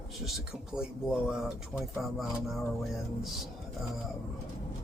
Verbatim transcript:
It's just a complete blowout, twenty-five mile an hour winds. Um,